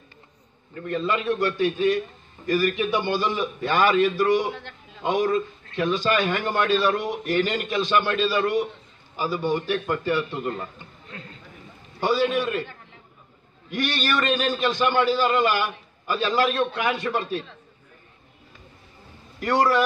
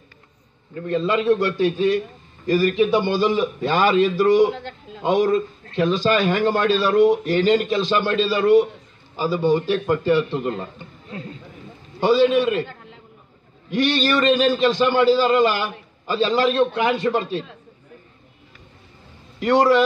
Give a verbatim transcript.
ನಿಮಗೆಲ್ಲರಿಗೂ ಗೊತ್ತೈತಿ. ಇದಕ್ಕಿಂತ ಮೊದಲು ಯಾರು ಇದ್ರು, ಅವರು ಕೆಲಸ ಹೆಂಗೆ ಮಾಡಿದರು, ಏನೇನು ಕೆಲಸ ಮಾಡಿದರು, ಅದು ಬಹುತೇಕ ಪತ್ತೆ ಹತ್ತೋದಿಲ್ಲ. ಹೌದೇನಿಲ್ರಿ? ಈಗ ಇವ್ರು ಏನೇನು ಕೆಲಸ ಮಾಡಿದಾರಲ್ಲ ಅದು ಎಲ್ಲರಿಗೂ ಕಾಣಿಸಿ ಬರ್ತೈತಿ. ಇವ್ರ